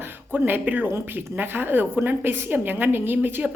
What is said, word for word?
คนไหนเป็นหลงผิดนะคะเออคนนั้นไปเสี่ยมอย่างนั้นอย่างนี้ไม่เชื่อ